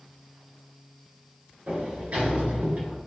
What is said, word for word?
(no speech)